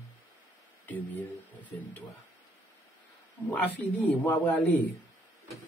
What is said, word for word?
deux mille vingt-trois. Moi fini, moi aller.